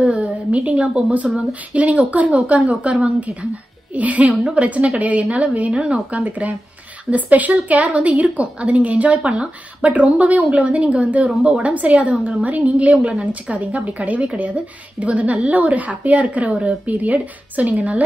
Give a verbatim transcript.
மீட்டிங்லாம் போகும்போது சொல்லுவாங்க, இல்லை நீங்கள் உட்காருங்க உட்காருங்க உட்காருவாங்கன்னு கேட்டாங்க. ஒன்றும் பிரச்சனை கிடையாது, என்னால் வேணும்னு நான் உட்காந்துக்கிறேன். அந்த ஸ்பெஷல் கேர் வந்து இருக்கும், அதை நீங்கள் என்ஜாய் பண்ணலாம். பட் ரொம்பவே உங்களை வந்து நீங்கள் வந்து ரொம்ப உடம்பு சரியாதவங்கிற மாதிரி நீங்களே உங்களை நினச்சிக்காதீங்க. அப்படி கிடையவே கிடையாது. இது வந்து நல்ல ஒரு ஹாப்பியாக இருக்கிற ஒரு பீரியட். ஸோ நீங்கள் நல்ல